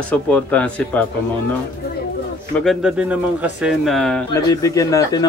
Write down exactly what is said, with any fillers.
Suportahan si Papa mo, no? Maganda din naman kasi na nabibigyan natin ng